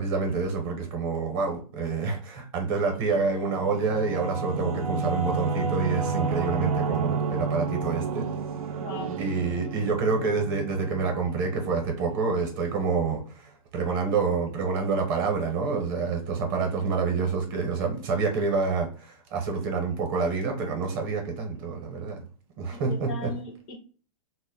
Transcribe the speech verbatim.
precisamente de eso, porque es como, wow, eh, antes la hacía en una olla y ahora solo tengo que pulsar un botoncito y es increíblemente cómodo el aparatito este. Y, y yo creo que desde, desde que me la compré, que fue hace poco, estoy como pregonando, pregonando la palabra, ¿no? O sea, estos aparatos maravillosos que, o sea, sabía que me iba a solucionar un poco la vida, pero no sabía qué tanto, la verdad. ¿Y qué tal, y